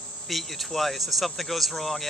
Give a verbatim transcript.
beat you twice. If something goes wrong